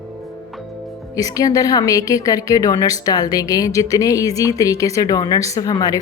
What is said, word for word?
इसके अंदर हम एक एक करके डोनट्स डाल देंगे। जितने इजी तरीके से डोनट्स हमारे